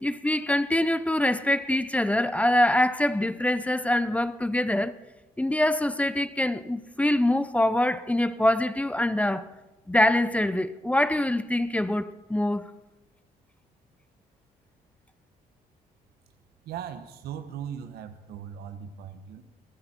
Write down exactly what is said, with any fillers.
If we continue to respect each other, uh, accept differences, and work together, India's society can feel move forward in a positive and uh, balanced way. What you will think about more? Yeah, it's so true. You have told all the point. You